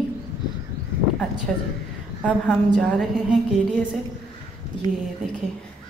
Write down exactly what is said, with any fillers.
अच्छा जी, अब हम जा रहे हैं केलिए से। ये देखें